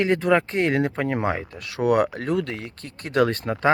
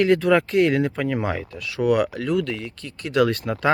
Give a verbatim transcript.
Или дураки, или не розумієте, що люди, які кидались на танки,